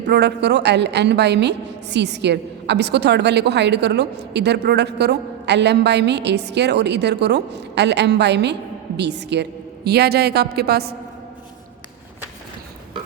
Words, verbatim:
Product करो L N by में सी square. अब इसको थर्ड वाले को हाइड कर लो, इधर प्रोडक्ट करो एल एम बाई में ए स्क्वायर और इधर करो एल एम बाई में बी स्क्वायर। ये आ जाएगा आपके पास।